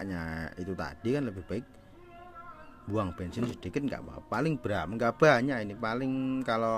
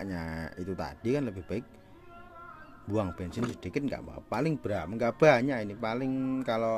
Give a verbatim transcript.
Hanya itu tadi kan, lebih baik buang bensin sedikit nggak apa-apa, paling berapa, nggak banyak ini, paling kalau